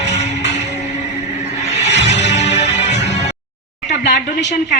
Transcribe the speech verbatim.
একটা blood donation